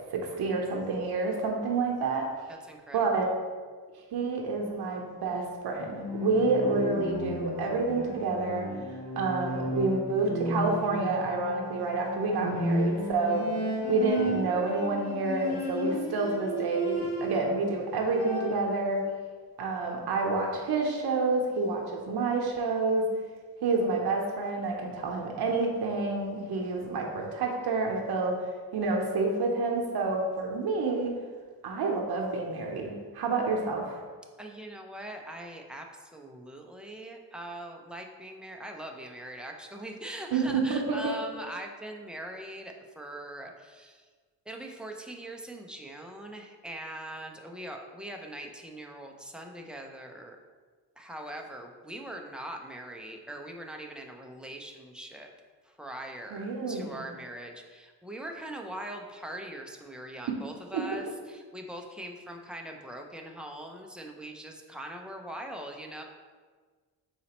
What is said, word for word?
sixty or something years, something like that. That's incredible. But he is my best friend. We literally do everything together. Um, we moved to California, ironically, right after we got married, so we didn't know anyone here, and so we still to this day, we, again, we do everything together. Um, I watch his shows, he watches my shows. He is my best friend. I can tell him anything. He's my protector. I feel, you know, safe with him. So for me, I love being married. How about yourself? Uh, you know what? I absolutely uh, like being married. I love being married, actually. um, I've been married for it'll be fourteen years in June, and we are, we have a nineteen year old son together. However, we were not married, or we were not even in a relationship prior to Really? our marriage. We were kind of wild partiers when we were young, both of us. We both came from kind of broken homes, and we just kind of were wild, you know.